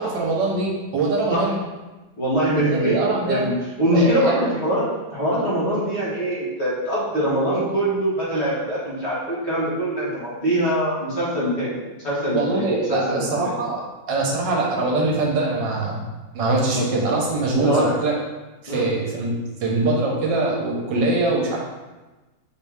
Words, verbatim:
في رمضان دي، هو ده رمضان؟ صح والله ده ايه مية في المية القرف يعني. ده؟ والمشكله برضه في حوارات حوارات رمضان دي، يعني ايه، انت بتقضي رمضان كله بدل عبادات ومش عارف ايه الكلام ده كله، انت مقضيها مسلسل متابع، مسلسل بتقلب، والله لا، مسلسل. الصراحه انا الصراحه لا، رمضان اللي فات ده انا ما ما عملتش فيه كده. انا اصلا مشغول زي ما قلت لك، مم. في في في المبادره وكده والكليه ومش عارف.